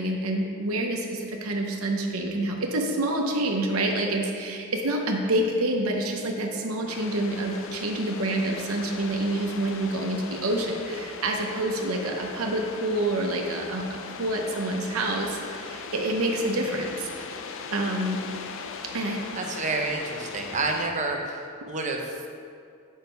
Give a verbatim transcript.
and wearing a specific kind of sunscreen can help. It's a small change, right? Like it's it's not a big thing, but it's just like that small change of, of changing the brand of sunscreen that you use when you're going into the ocean, as opposed to like a, a public pool or like a, a pool at someone's house. It, it makes a difference. Um, and That's very interesting. I never would have